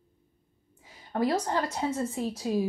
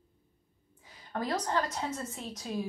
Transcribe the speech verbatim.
And we also have a tendency to